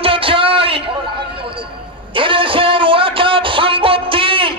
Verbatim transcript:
চাই এদেশের ওয়াকাফ সম্পত্তি